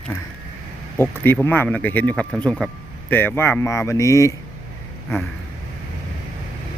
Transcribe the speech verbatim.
ปกติผมมามันก็เห็นอยู่ครับท่านผู้ชมครับแต่ว่ามาวันนี้